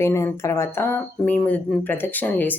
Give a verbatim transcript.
అయిన తర్వాత మేము ప్రదక్షిణ చేసి